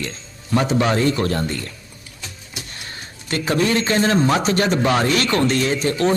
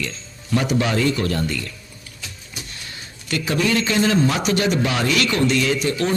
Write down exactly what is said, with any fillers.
है, मत बारीक हो जाती है। तो कबीर कहते हैं मत जद बारीक होंदी है तो